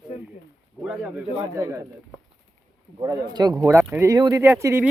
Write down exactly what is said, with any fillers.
ঘোড়া যাবে ঘোড়া রিভিউ দিতে যাচ্ছি রিভিউ